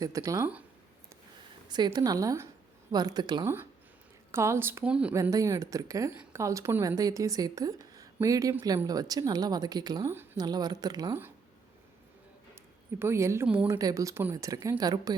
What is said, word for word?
சேர்த்துக்கலாம். சேர்த்து நல்லா வறுத்துக்கலாம். கால் ஸ்பூன் வெந்தயம் எடுத்திருக்கேன். கால் ஸ்பூன் வெந்தயத்தையும் சேர்த்து மீடியம் ஃப்ளேமில் வச்சு நல்லா வதக்கிக்கலாம். நல்லா வறுத்துடலாம். இப்போது எள்ளு மூணு டேபிள் ஸ்பூன் வச்சுருக்கேன். கருப்பு